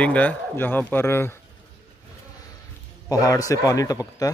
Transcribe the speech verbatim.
है जहाँ पर पहाड़ से पानी टपकता है।